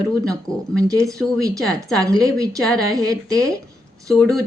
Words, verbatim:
करू नको. म्हणजे सुविचार, चांगले विचार आहेत ते सोडू